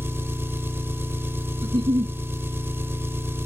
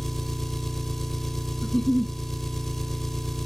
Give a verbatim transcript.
(no speech)